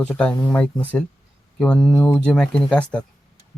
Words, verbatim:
timing माहीत नसेल किंवा न्यू जे मॅकॅनिक असतात